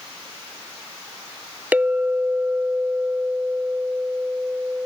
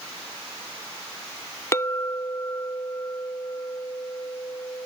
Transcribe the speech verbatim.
(no speech)